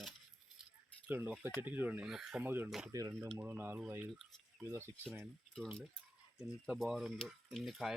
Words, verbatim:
చూడండి ఒక్క చెట్టుకి చూడండి, ఒక్క కొమ్మకి చూడండి, ఒకటి రెండు మూడు నాలుగు ఐదు ఐదు సిక్స్ నైన్ చూడండి ఎంత బాగుందో, ఎన్ని కాయ